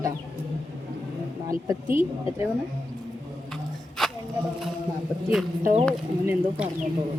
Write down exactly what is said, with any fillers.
നാൽപ്പത്തി എത്ര വന്നു നാൽപ്പത്തി എട്ടോ അങ്ങനെ എന്തോ പറഞ്ഞോളൂ.